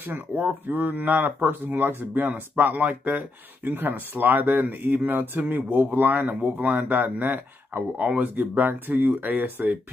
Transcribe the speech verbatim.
or if you're not a person who likes to be on the spot like that, you can kind of slide that in the email to me, Wolverine at wolverine dot net. I will always get back to you ASAP.